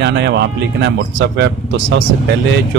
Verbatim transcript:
नया वहाँ पे लिखना है व्हाट्सएप ऐप। तो सबसे पहले जो